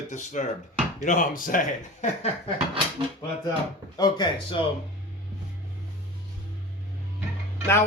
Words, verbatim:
disturbed. You know what I'm saying? But, uh, okay, so... Now